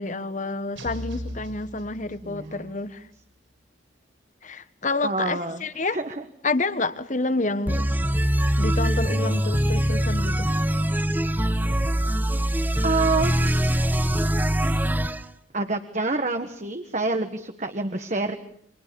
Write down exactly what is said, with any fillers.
Dari awal, saking sukanya sama Harry Potter. Iya. Kalau Kak Oh. Cecilia, ada nggak film yang ditonton ulang terus-terusan gitu? Oh, agak jarang sih. Saya lebih suka yang berseri